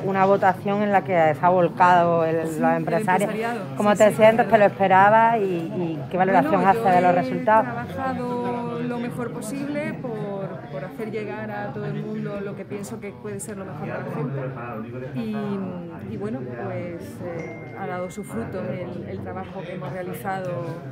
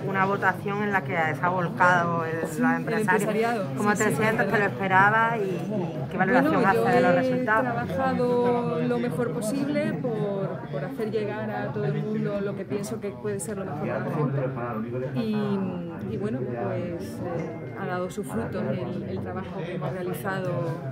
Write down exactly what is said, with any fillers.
Una votación en la que se ha volcado el, sí, los empresarios como sí, trescientos sí, que lo esperaba y, y qué valoración bueno, hace de los resultados. He trabajado lo mejor posible por, por hacer llegar a todo el mundo lo que pienso que puede ser lo mejor para la gente y, y bueno, pues eh, ha dado sus frutos el, el trabajo que hemos realizado.